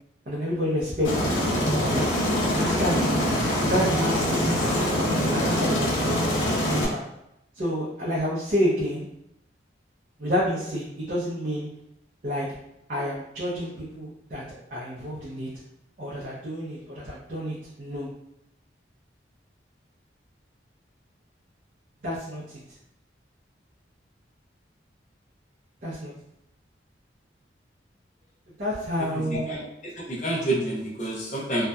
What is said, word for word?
Ano nga po yung respect? So, like I will say again, with that being said, it doesn't mean like I am judging people that are involved in it or that are doing it or that have done it. No. That's not it. That's not it. That's how. I think I, I think we can't judge them because sometimes